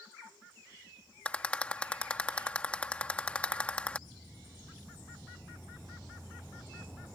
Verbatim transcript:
(no speech)